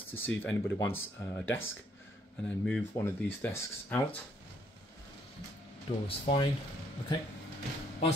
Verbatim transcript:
to see if anybody wants a desk, and then move one of these desks out. Door is fine. Okay.